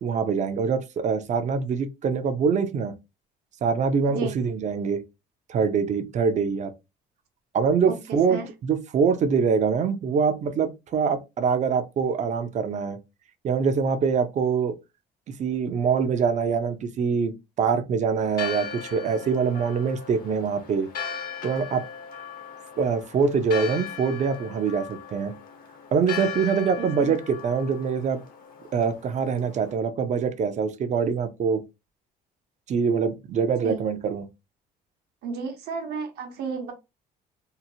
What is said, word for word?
वहाँ पे जाएँगे और जब स अ, सारनाथ विज़िट करने को आप बोल रही थी ना, सारनाथ भी मैम जी। उसी दिन जाएँगे, third day day third day ही आप। और मैम जो ओके फ़ोर्थ सर। जो फ़ोर्थ डे रहेगा मैम, वो आप मतलब थोड़ा आप अगर आपको आराम करना है या मैम जैसे वहाँ पे आपको किसी मॉल में जाना है या मैम किसी पार्क में जाना है या कुछ ऐसे ही मतलब मॉन्यूमेंट्स देखने हैं वहाँ पे, तो मैम आप फ फ़ोर्थ जो है मैम, फ़ोर्थ डे आप वहाँ भी जा सकते हैं। और मैम जैसे मैं पूछ रहा था कि आपका ओके। बजट कितना है मैम? जब मैं जैसे आप अ, कहाँ रहना चाहते हैं और आपका बजट कैसा है? उसके अकॉर्डिंग मैं आपको चीज़ें मतलब जगह जी। रिकमेंड करूँ। जी, सर मैं आपसे एक बात